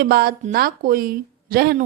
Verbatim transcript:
बाद ना कोई रहनुमा